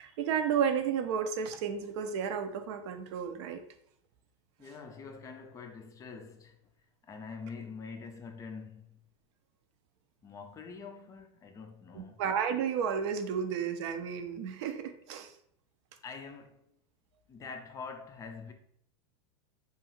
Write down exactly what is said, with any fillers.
We can't do anything about such things because they are out of our control, right? Yeah, she was kind of quite distressed, and I made, made a certain mockery of her. I don't know. Why do you always do this? I mean, I am that thought has been